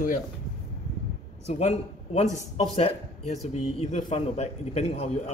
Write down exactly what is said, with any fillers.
So yeah. So one once it's offset, it has to be either front or back, depending on how you